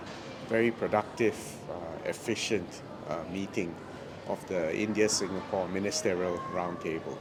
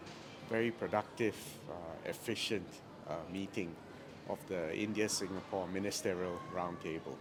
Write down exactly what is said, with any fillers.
very productive, uh, efficient uh, meeting of the India-Singapore Ministerial Roundtable.